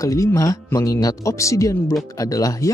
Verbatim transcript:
kelima, mengingat Obsidian Block adalah yang